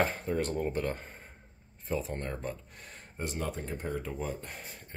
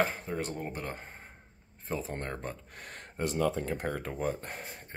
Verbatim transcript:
There is a little bit of filth on there, but there's nothing compared to what